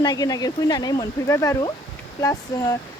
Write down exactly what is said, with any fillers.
नागिर नागिर फैनानै मोनफैबाय बारु प्लास जोङो